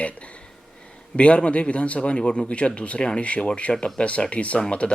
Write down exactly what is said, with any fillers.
बिहारमध्ये विधानसभा निवडणुकीच्या दुसऱ्या आणि शेवटच्या टप्प्यासाठीचं मतदान